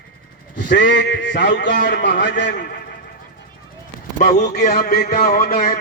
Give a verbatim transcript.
सेठ साहूकार महाजन बहू के यहाँ बेटा होना है